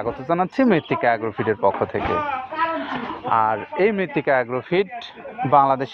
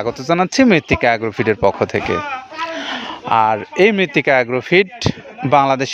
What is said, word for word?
স্বাগত জানাচ্ছি মৃত্তিকা অ্যাগ্রোফিডের পক্ষ থেকে। আর এই মৃত্তিকা অ্যাগ্রোফিড বাংলাদেশ